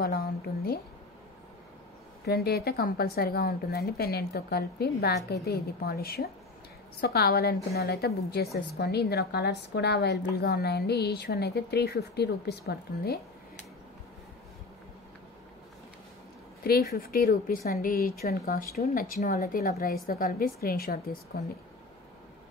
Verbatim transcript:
అలా ఉంటుంది. ట్వంటీ అయితే కంపల్సరీగా ఉంటుందండి పెండెంట్తో కలిపి. బ్యాక్ అయితే ఇది పాలిష్. సో కావాలనుకున్న వాళ్ళైతే బుక్ చేసేసుకోండి. ఇందులో కలర్స్ కూడా అవైలబుల్గా ఉన్నాయండి. ఈచ్ వన్ అయితే త్రీ ఫిఫ్టీ రూపీస్ పడుతుంది. త్రీ ఫిఫ్టీ రూపీస్ అండి ఈచ్ వన్ కాస్ట్. నచ్చిన వాళ్ళైతే ఇలా ప్రైస్తో కలిపి స్క్రీన్ షాట్ తీసుకోండి.